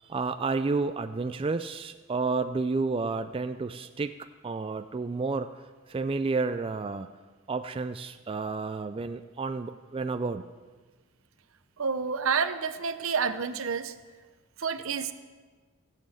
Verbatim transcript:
Uh, are you adventurous or do you uh, tend to stick uh, to more familiar uh, options uh, when on when aboard? Oh, I'm definitely adventurous. Food is